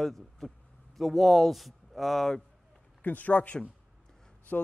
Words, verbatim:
the, the walls uh, construction.